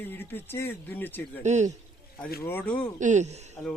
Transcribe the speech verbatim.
ఇడిపించి దున్నిచ్చిర్రు అది రోడ్డు